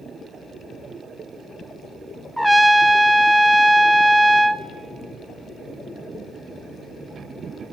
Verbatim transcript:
(no speech)